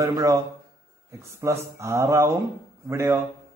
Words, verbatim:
വരുമ്പോഴോ X plus ആറാവും. ഇവിടെയോ